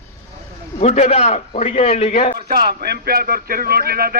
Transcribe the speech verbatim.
ಗುಡ್ಡದ ಕೊಡಿಗೆಹಳ್ಳಿಗೆ ವರ್ಷ M P ಆದವ್ರು ತಿರುಗಿ ನೋಡ್ಲಿಲ್ಲ ಅಂದ್ರೆ